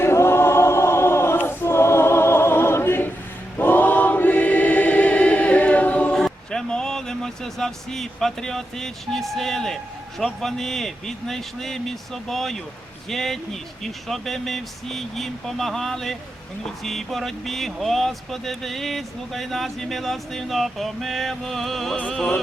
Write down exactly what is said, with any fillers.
Господи, помилуй. Ще молимося за всі патріотичні сили, щоб вони віднайшли між собою єдність і щоб ми всі їм помагали у цій боротьбі. Господи, вислухай нас і милостивно помилуй.